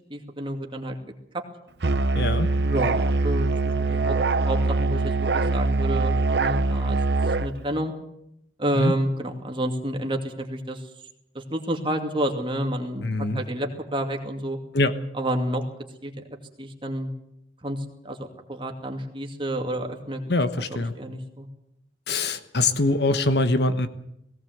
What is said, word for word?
die Verbindung wird dann halt gekappt. Ja. Ja, äh, das sind die Haupt Hauptsachen, wo ich jetzt wirklich sagen würde, äh, da ist es 'ne Trennung. Mhm. Ähm, genau, ansonsten ändert sich natürlich das das Nutzungsverhalten so, also, ne, man packt halt Mhm. den Laptop da weg und so, Ja. aber noch gezielte Apps, die ich dann konst also, akkurat dann schließe oder öffne, gibt Ja, es da, glaube ich, verstehe. eher nicht so. Hast du auch schon mal jemanden